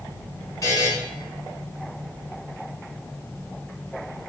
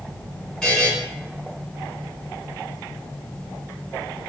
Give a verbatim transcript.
(no speech)